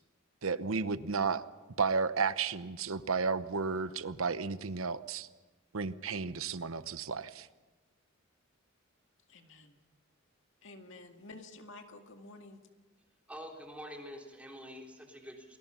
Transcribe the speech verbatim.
that we would not, by our actions or by our words or by anything else, bring pain to someone else's life. Amen. Amen. Minister Michael, good morning. Oh, good morning, Minister Emily. Such a good